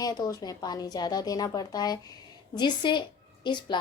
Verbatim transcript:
है तो उसमें पानी ज़्यादा देना पड़ता है, जिससे इस प्लांट